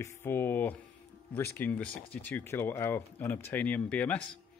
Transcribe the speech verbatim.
before risking the sixty-two kilowatt hour unobtainium B M S.